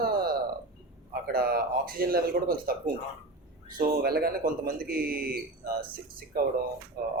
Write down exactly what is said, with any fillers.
అక్కడ oxygen level కూడా కొంచెం తక్కువ ఉంది. సో వెళ్ళగానే కొంతమందికి సిక్ సిక్ అవ్వడం,